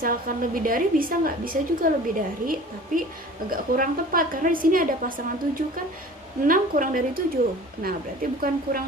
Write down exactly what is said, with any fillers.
Misalkan lebih dari bisa nggak? Bisa juga lebih dari, tapi agak kurang tepat karena di sini ada pasangan tujuh kan, enam kurang dari tujuh. Nah, berarti bukan kurang